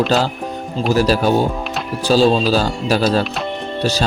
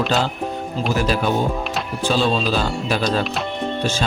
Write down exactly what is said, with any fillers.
ওটা ঘুরে দেখাবো। চলো বন্ধুরা দেখা যাক। তো